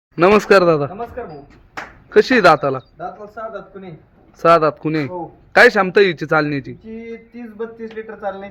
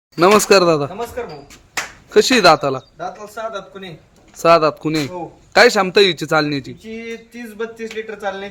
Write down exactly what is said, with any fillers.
नमस्कार दादा. नमस्कार भाऊ. कशी आहे दाताला? दाताला सहा दात कुणी. सहा दात कुणी. काय क्षमता हिची चालण्याची? तीस बत्तीस लिटर चालणे.